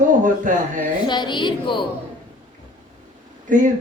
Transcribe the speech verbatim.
होता है शरीर को